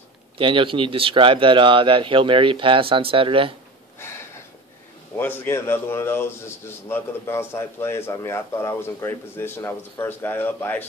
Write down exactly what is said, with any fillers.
Daniel, can you describe that uh, that Hail Mary pass on Saturday? Once again, another one of those just, just luck of the bounce type plays. I mean, I thought I was in great position. I was the first guy up. I actually